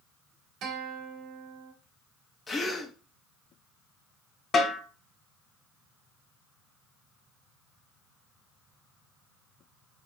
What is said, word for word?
(no speech)